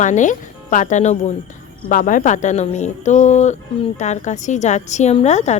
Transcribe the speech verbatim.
মানে পাতানো বোন, বাবার পাতানো মেয়ে। তো তার কাছেই যাচ্ছি আমরা। তার